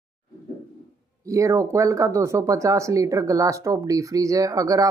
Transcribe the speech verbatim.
ये रॉकवेल का दो सौ पचास litre glass top D freeze है। अगर आप